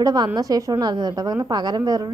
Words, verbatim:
ഇവിടെ വന്ന ശേഷമാണ് അറിഞ്ഞത് കേട്ടോ. അങ്ങനെ പകരം വേറൊരു